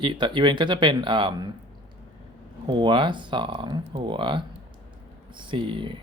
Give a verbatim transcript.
แต่อีเวนต์ก็จะเป็นหัวสองหัวสี่